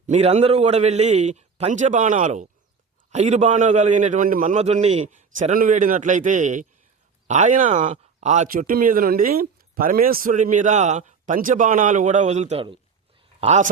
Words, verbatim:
మీరందరూ కూడా వెళ్ళి పంచబాణాలు ఐదు బాణాలు కలిగినటువంటి మన్మథుణ్ణి శరణు వేడినట్లయితే ఆయన ఆ చెట్టు మీద నుండి పరమేశ్వరుడి మీద పంచబాణాలు కూడా వదులుతాడు. ఆ